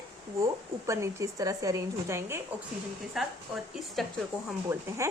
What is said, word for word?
वो ऊपर नीचे इस तरह से अरेंज हो जाएंगे ऑक्सीजन के साथ, और इस स्ट्रक्चर को हम बोलते हैं